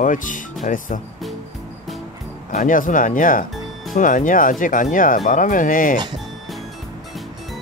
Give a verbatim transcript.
옳지, 잘했어. 아니야, 손 아니야. 손 아니야, 아직 아니야. 말하면 해.